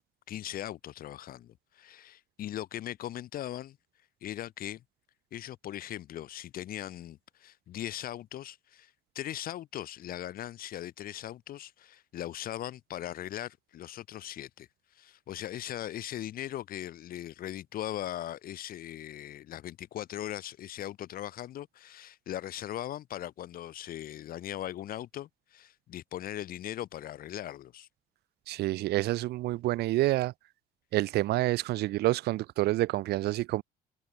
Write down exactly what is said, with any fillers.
quince autos trabajando. Y lo que me comentaban era que ellos, por ejemplo, si tenían diez autos, tres autos, la ganancia de tres autos la usaban para arreglar los otros siete. O sea, esa, ese dinero que le redituaba ese, las veinticuatro horas ese auto trabajando, la reservaban para cuando se dañaba algún auto, disponer el dinero para arreglarlos. Sí, sí, esa es una muy buena idea. El tema es conseguir los conductores de confianza, así como